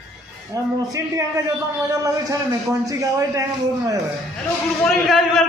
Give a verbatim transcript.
Machine T हमके जोतना मजा लगे छे ने कंची गावे टाइम बहुत मजा आवे। Hello good morning guys.